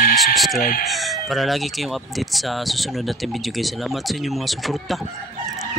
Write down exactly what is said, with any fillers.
and subscribe para lagi kayong update sa susunod natin video guys. Salamat sa inyong mga suporta.